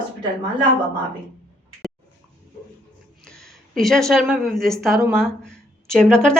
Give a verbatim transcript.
હોસ્પિટલમાં લાવવામાં આવી. નિશા શર્મા વિવિધ વિસ્તારોમાં જેમ રખડતા